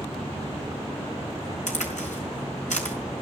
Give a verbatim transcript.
(no speech)